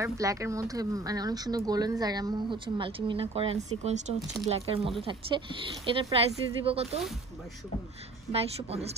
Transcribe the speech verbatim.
ব্ল্যাকের মধ্যে মানে অনেক সুন্দর গোল্ডেন জারি এবং হচ্ছে মাল্টিমিনা করা এন্ড সিকোয়েন্সটা হচ্ছে ব্ল্যাকের মধ্যে থাকছে। এটার প্রাইস দিয়ে দিব কত? বাইশশো পঞ্চাশ